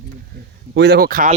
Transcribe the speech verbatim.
ওই দেখো খাল